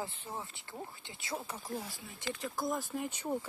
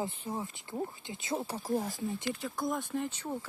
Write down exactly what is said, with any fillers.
Красавчик, ух, у тебя челка классная, у тебя классная челка.